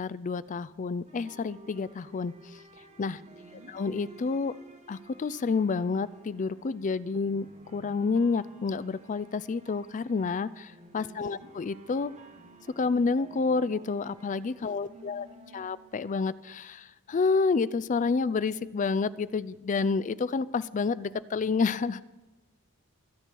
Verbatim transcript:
Sekitar dua tahun, eh sorry tiga tahun. Nah tiga tahun itu aku tuh sering banget tidurku jadi kurang nyenyak, nggak berkualitas gitu karena pasanganku itu suka mendengkur gitu, apalagi kalau dia lagi capek banget, gitu suaranya berisik banget gitu j dan itu kan pas banget deket telinga.